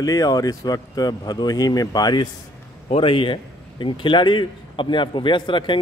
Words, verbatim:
और इस वक्त भदोही में बारिश हो रही है, लेकिन खिलाड़ी अपने आप को व्यस्त रखेंगे।